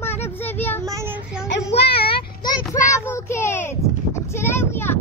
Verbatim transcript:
My name's Olivia. My name's Young. And we're the Travel Kids. And today we are